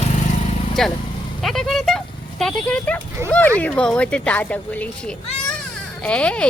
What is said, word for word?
চলো টাটা করে দাও, টাটা করে দাও। বলি বাবা তো টাটা বলেছি। এই